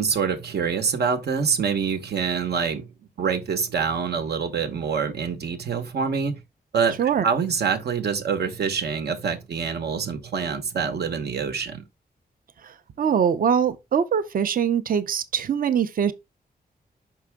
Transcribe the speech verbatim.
Sort of curious about this. Maybe you can like break this down a little bit more in detail for me. But Sure. how exactly does overfishing affect the animals and plants that live in the ocean? Oh, well, overfishing takes too many fish